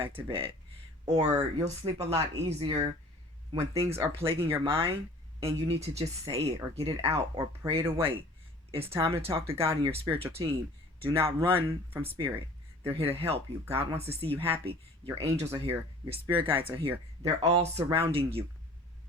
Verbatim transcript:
back to bed. Or you'll sleep a lot easier when things are plaguing your mind and you need to just say it or get it out or pray it away. It's time to talk to God and your spiritual team. Do not run from spirit. They're here to help you. God wants to see you happy. Your angels are here. Your spirit guides are here. They're all surrounding you.